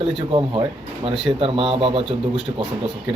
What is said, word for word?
লিচু কম হয়, মানে সে তার মা বাবা চোদ্দ গোষ্ঠী পছন্দ